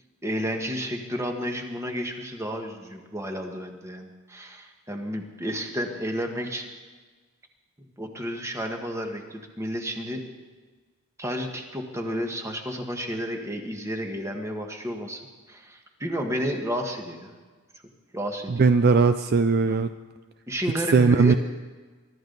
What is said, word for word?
Eğlence sektörü anlayışın buna geçmesi daha üzücü bir hal aldı bende yani. Yani bir- eskiden eğlenmek için oturuyorduk, şahane pazar bekliyorduk. Millet şimdi sadece TikTok'ta böyle saçma sapan şeyleri e- izleyerek eğlenmeye başlıyor olması. Bilmiyorum, beni rahatsız ediyor ya. Çok rahatsız ediyor. Beni de rahatsız ediyor ya. İşin Hiç garibi sevmem.